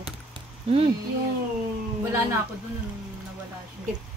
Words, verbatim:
Mm. Yung, wala na ako dun nung nawala siya.